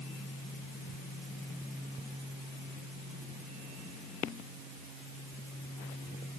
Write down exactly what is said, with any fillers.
(no speech)